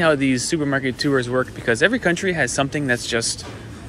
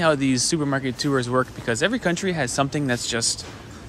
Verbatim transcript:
how these supermarket tours work, because every country has something that's just